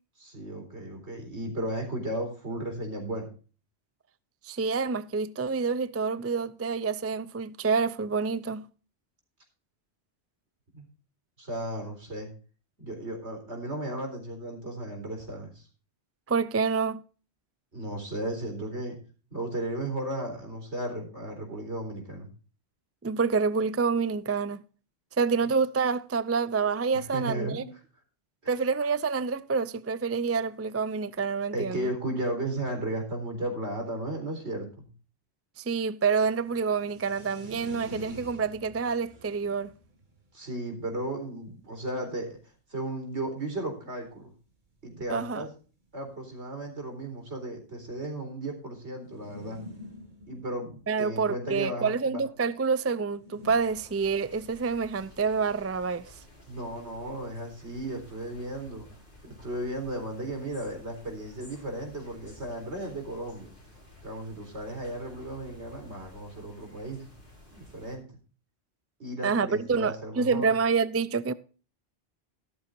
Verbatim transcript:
Sí, ok, ok. Y pero has escuchado full reseñas buenas. Sí, además que he visto videos y todos los videos de ella se ven full chévere, full bonito. O sea, no sé. Yo, yo, a, a mí no me llama la atención tanto San Andrés, ¿sabes? ¿Por qué no? No sé, siento que me gustaría ir mejor a, no sé, a, Re- a República Dominicana. ¿Y por qué República Dominicana? Si a ti no te gusta esta plata, vas a ir a San Andrés. Prefieres no ir a San Andrés, pero sí prefieres ir a República Dominicana, no Es que yo he entiendo. escuchado que en San Andrés gastan mucha plata, ¿no es, no es cierto? Sí, pero en República Dominicana también, no es que tienes que comprar tiquetes al exterior. Sí, pero, mm, o sea, te, según yo, yo hice los cálculos y te Ajá. gastas aproximadamente lo mismo, o sea, te, te ceden un diez por ciento, la verdad. Y pero ten Pero en ¿por cuenta que qué? vas, ¿Cuáles son tus va- cálculos según tú para decir ese semejante barrabás? no, no, no es así, yo estuve viendo, yo estuve viendo, además de que, mira, ve, la experiencia es diferente porque San Andrés es de Colombia. Claro, si tú sales allá en República Dominicana, vas a conocer otro país diferente y la Ajá, pero tú, experiencia va a no, ser tú siempre me mejor. habías dicho que